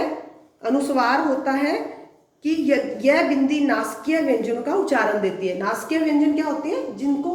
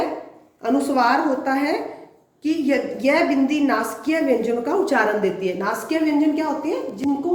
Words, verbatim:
अनुस्वार होता है कि यह बिंदी नासिकीय व्यंजनों का उच्चारण देती है। नासिकीय व्यंजन क्या होते हैं? जिनको